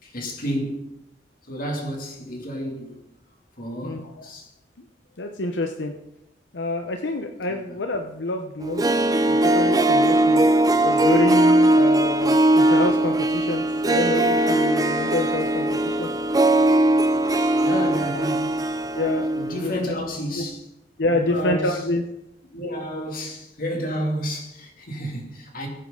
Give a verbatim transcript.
explain. So that's what they usually do for Hmm. us. That's interesting. Uh, I think I what I've loved most, especially previously, was during uh, interhouse competitions. I don't know if you remember interhouse competitions. Yeah, yeah, yeah. Yeah, Different during that, houses, yeah, blue different house, houses. green house, red house. I